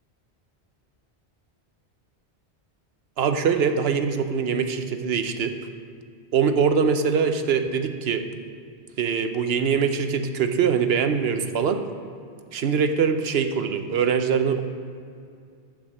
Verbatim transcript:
Abi şöyle daha yeni bizim okulun yemek şirketi değişti. O, orada mesela işte dedik ki e, bu yeni yemek şirketi kötü hani beğenmiyoruz falan. Şimdi rektör bir şey kurdu. Öğrencilerden